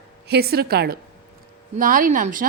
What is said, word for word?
ಹೆಸರುಕಾಳು. ನಾರಿನಾಂಶ